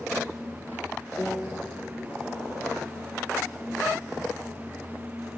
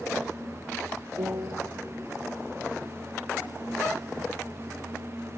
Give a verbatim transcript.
(no speech)